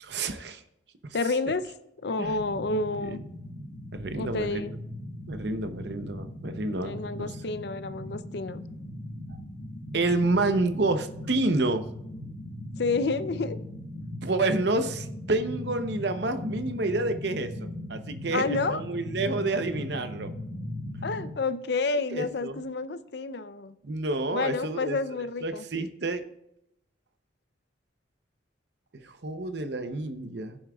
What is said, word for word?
¿Te rindes? O, o- Sí. Me o rindo, me te... rindo. Me rindo, me rindo, me rindo. El ¿Eh? No sé. mangostino, era mangostino. El mangostino. Sí. Pues no s- tengo ni la más mínima idea de qué es eso. Así que Ah, está ¿no? muy lejos de adivinarlo. Ok, no sabes que es Eso. un mangostino. No, Bueno, eso, pues es eso, muy eso rico. existe. El juego de la India.